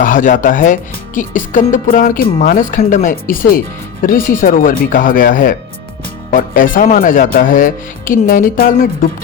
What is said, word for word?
कहा जाता है कि स्कंद पुराण के मानस खंड में इसे ऋषि सरोवर भी कहा गया है और ऐसा माना जाता है कि नैनीताल में डुबकी